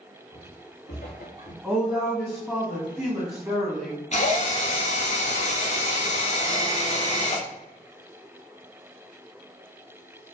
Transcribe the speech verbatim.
O thou his father, Felix, verily.